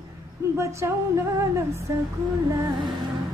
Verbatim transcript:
बचाउन नसकुला।